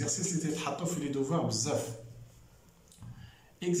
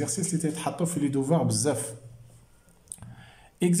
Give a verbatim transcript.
exercices اللي تيتحطوا في لي دوفوار بزاف.